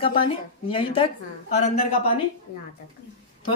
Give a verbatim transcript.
का पानी यहीं तक और अंदर का पानी यहाँ तक।